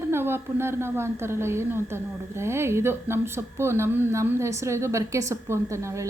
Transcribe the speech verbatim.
ನವ ಪುನರ್ನವ ಅಂತಾರಲ್ಲ ಏನು ಅಂತ ನೋಡಿದ್ರೆ ಇದು ನಮ್ಮ ಸೊಪ್ಪು ನಮ್ಮ ನಮ್ಮದು ಹೆಸರು ಇದು ಬರ್ಕೆ ಸೊಪ್ಪು ಅಂತ ನಾವು ಹೇಳಿ